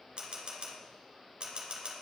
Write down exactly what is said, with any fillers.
(no speech)